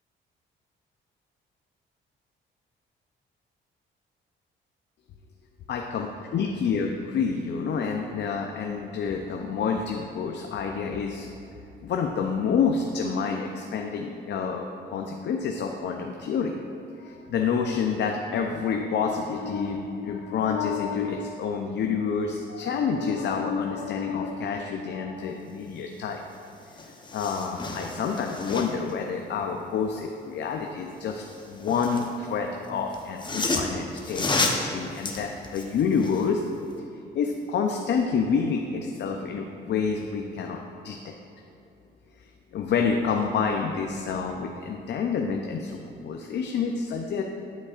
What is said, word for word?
I completely agree, you know, and uh, and uh, the multiverse idea is one of the most mind-expanding uh, consequences of quantum theory. The notion that every possibility branches into its own universe challenges our understanding of causality and uh, linear time. Uh, I sometimes wonder whether our perceived reality is just one thread of an infinite tapestry, and that the universe is constantly weaving itself in ways we cannot detect. When you combine this uh, with entanglement and superposition, it suggests